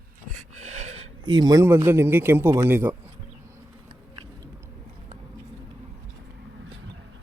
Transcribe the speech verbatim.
ಈ ಮಣ್ಣು ಬಂದು ನಿಮಗೆ ಕೆಂಪು ಮಣ್ಣಿದು.